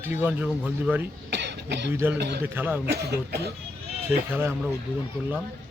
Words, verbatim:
টিকলিগঞ্জ এবং হলদিবাড়ি এই দুই দলের মধ্যে খেলা অনুষ্ঠিত হচ্ছে, সেই খেলায় আমরা উদ্বোধন করলাম।